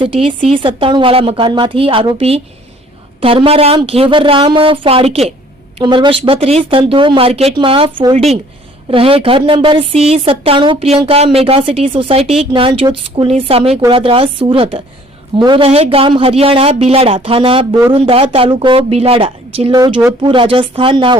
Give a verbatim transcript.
city C સત્તાણું વાળા મકાનમાંથી આરોપી ધર્મારામ ઘેવરરામ ફાળકે ઉંમર વર્ષ બત્રીસ ધંધો માર્કેટમાં ફોલ્ડિંગ રહે ઘર નંબર સી સત્તાણું Priyanka mega city society Gyanjyot સ્કૂલની સામે ગોળાદરા સુરત મૂળ રહે ગામ હરિયાણા બિલાડા થાના બોરુંદા તાલુકો બિલાડા જિલ્લો જોધપુર રાજસ્થાનના